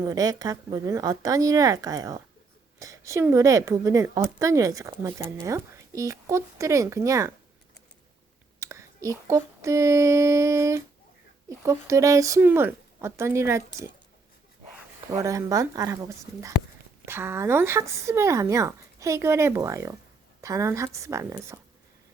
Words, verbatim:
식물의 각 부분은 어떤 일을 할까요? 식물의 부분은 어떤 일을 할지 궁금하지 않나요? 이 꽃들은 그냥 이 꽃들 이 꽃들의 식물 어떤 일을 할지 그거를 한번 알아보겠습니다. 단원 학습을 하며 해결해 보아요. 단원 학습하면서